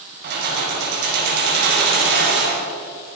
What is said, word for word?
(no speech)